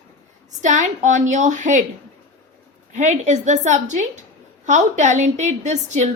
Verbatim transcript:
Stand on your head. Head is the subject. How talented this children